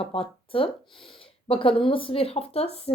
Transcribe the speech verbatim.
kapattı. Bakalım nasıl bir hafta sizin